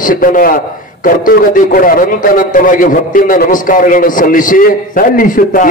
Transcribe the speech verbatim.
ಶಿತನ ಕರ್ತೃಗತಿ ಕೂಡ ಅನಂತ ಅನಂತವಾಗಿ ಭಕ್ತಿಯಿಂದ ನಮಸ್ಕಾರಗಳನ್ನು ಸಲ್ಲಿಸಿ ಸಲ್ಲಿಸುತ್ತಾ